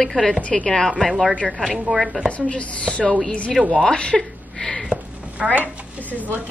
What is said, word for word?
I could have taken out my larger cutting board, but this one's just so easy to wash. All right, this is looking